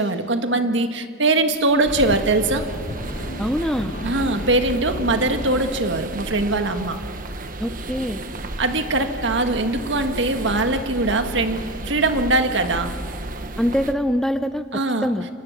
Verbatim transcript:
వచ్చేవాళ్ళు. కొంతమంది పేరెంట్స్ తోడొచ్చేవారు తెలుసా? అవునా? ఆ! పేరెంట్ ఒక మదర్ తోడొచ్చేవారు. మా ఫ్రెండ్ వాళ్ళ అమ్మ. ఓకే. అది కరెక్ట్ కాదు. ఎందుకు అంటే వాళ్ళకి గూడా ఫ్రెండ్ ఫ్రీడమ్ ఉండాలి కదా! అంతే కదా! ఉండాలి కదా! ఆ! ఖచ్చితంగా.